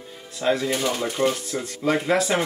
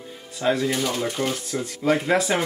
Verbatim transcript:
sizing and not Lacoste, so it's like last time